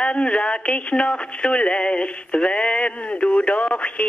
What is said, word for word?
Dann sag ich noch zuletzt, wenn du doch